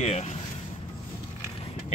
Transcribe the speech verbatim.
Yeah.